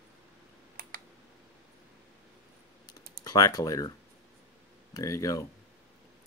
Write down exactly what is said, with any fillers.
Clackulator. There you go.